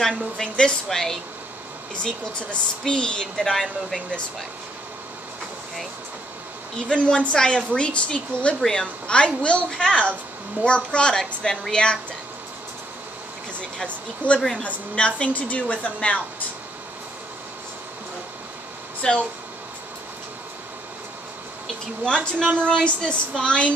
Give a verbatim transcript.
I'm moving this way is equal to the speed that I am moving this way. Okay? Even once I have reached equilibrium, I will have more product than reactant. Because it has, equilibrium has nothing to do with amount. So, if you want to memorize this, fine.